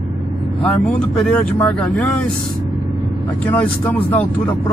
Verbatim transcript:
Raimundo Pereira de Magalhães. Aqui nós estamos na altura